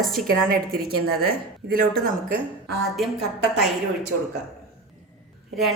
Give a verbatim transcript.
ചിക്കനാണ് എടുത്തിരിക്കുന്നത്. ഇതിലോട്ട് നമുക്ക് ആദ്യം കട്ട തൈര് ഒഴിച്ചു കൊടുക്കാം.